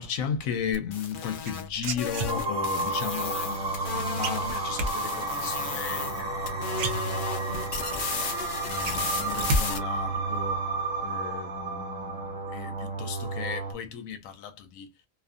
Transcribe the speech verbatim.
c'è anche mh, qualche giro, o, diciamo, nell'Abbia, ci sono delle corde sulle largo, ehm, e piuttosto che poi tu mi hai parlato di